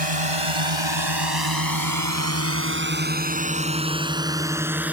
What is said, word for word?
(no speech)